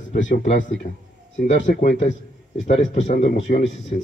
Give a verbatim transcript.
expresión plástica. Sin darse cuenta es estar expresando emociones y sensaciones.